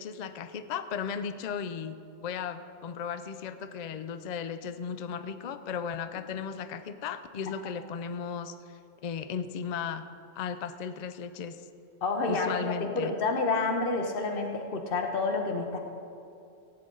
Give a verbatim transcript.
es la cajeta, pero me han dicho y voy a comprobar si es cierto que el dulce de leche es mucho más rico, pero bueno, acá tenemos la cajeta y es lo que le ponemos eh, encima al pastel tres leches. Oh, ya, usualmente. Ya me da hambre de solamente escuchar todo lo que me estás